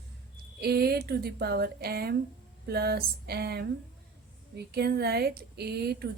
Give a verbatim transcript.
a to the power m plus m. We can write a to